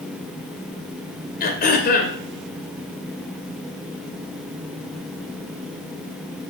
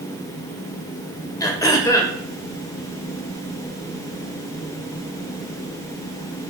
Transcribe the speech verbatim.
(no speech)